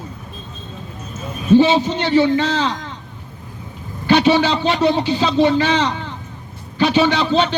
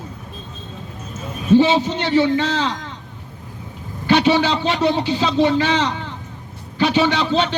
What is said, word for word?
ng'ofunye byonna Katonda akuwadde omukisa gwonna Katonda akuwadde